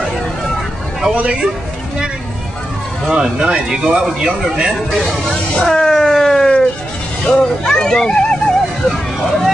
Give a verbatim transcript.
How old are you? Nine. Oh, nine. You go out with younger men? Hey! Oh,